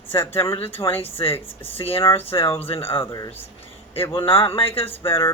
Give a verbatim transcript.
September the twenty-sixth, seeing ourselves and others. It will not make us better,